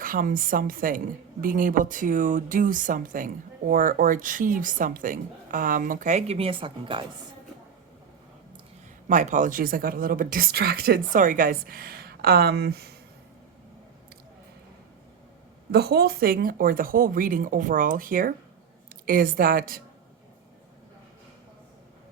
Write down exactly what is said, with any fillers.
become something, being able to do something or or achieve something. Um, okay, give me a second, guys. My apologies, I got a little bit distracted. Sorry, guys. Um, the whole thing, or the whole reading overall here, is that